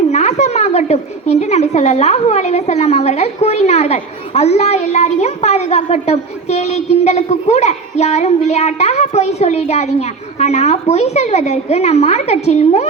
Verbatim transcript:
நாசமாகட்டும் என்று நபி ஸல்லல்லாஹு அலைஹி வஸல்லம் அவர்கள் கூறினார்கள். அல்லாஹ் எல்லாரையும் பாதுகாக்கட்டும். கேலி கிண்டலுக்கு கூட யாரும் விளையாட்டாக பொய் சொல்லிடாதீங்க. ஆனால் பொய் சொல்வதற்கு நம் மார்க்கத்தில் மூ